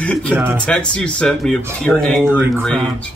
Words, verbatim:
Yeah. The text you sent me of pure Holy anger and crap. rage.